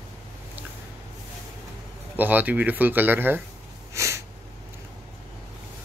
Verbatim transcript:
बहुत ही beautiful colour है।